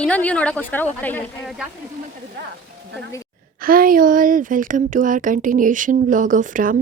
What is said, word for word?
ಇನ್ನೊಂದು ವ್ಯೂ ನೋಡೋಕ್ಕೋಸ್ಕರ ಹೋಗ್ತಾ ಇದ್ದೀನಿ. Hi all, welcome to R continuation vlog of Ram